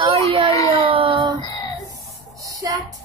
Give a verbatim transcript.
Oh, yo, yo. Shut